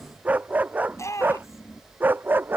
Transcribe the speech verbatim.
(no speech)